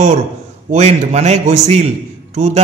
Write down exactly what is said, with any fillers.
went মানে গৈছিল to the